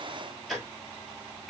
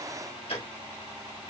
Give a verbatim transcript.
(no speech)